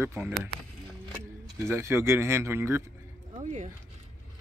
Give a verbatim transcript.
grip on there. Mm-hmm. Does that feel good in hands when you grip it? Oh yeah.